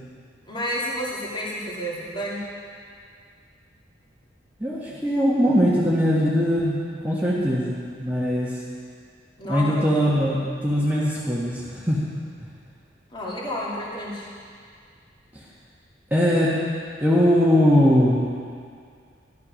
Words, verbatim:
Mas e você, você pensa em fazer a faculdade? Eu acho que em algum momento da minha vida, com certeza, mas não. Ainda estou nas minhas escolhas. Ah, legal, importante. É, eu